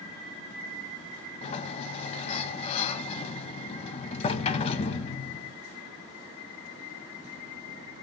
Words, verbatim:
(no speech)